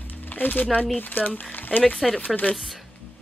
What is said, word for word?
I did not need them. I'm excited for this